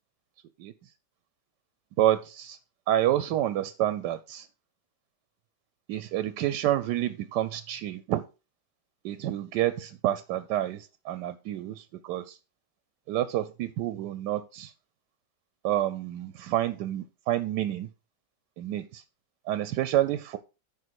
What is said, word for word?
to it. But I also understand that if education really becomes cheap, it will get bastardized and abused because a lot of people will not um, find the find meaning in it, and especially for